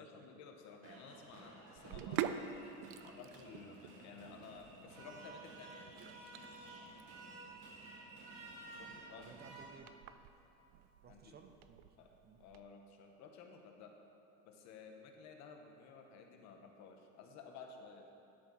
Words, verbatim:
شكله كده بصراحه يعني انا اسمع عنها بس انا ما اعرفش يعني انا بس رحت اماكن تانيه كتير. انت عندك ايه؟ رحت شرم؟ اه رحت شرم رحت شرم والغردقه بس الاماكن اللي هي دهب والنويبع والحاجات دي ما اعرفهاش حاسسها ابعد شويه.